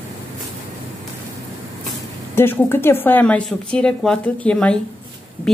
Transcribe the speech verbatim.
Deci cu cât e foaia mai subțire, cu atât e mai